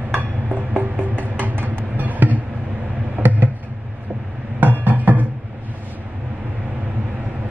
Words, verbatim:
(no speech)